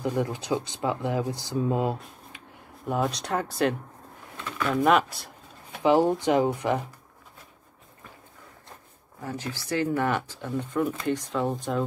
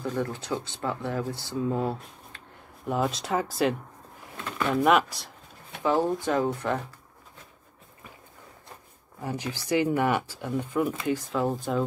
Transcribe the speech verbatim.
the little tuck spot there with some more large tags in. And that folds over, and you've seen that, and the front piece folds over.